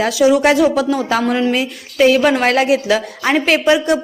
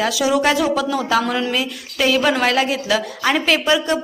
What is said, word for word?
शरू काय झोपत नव्हता म्हणून मी तेही बनवायला घेतलं आणि पेपर कप